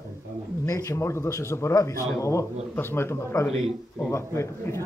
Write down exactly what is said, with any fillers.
Neće možda da se zaboravi sve ovo, pa smo eto napravili ovakve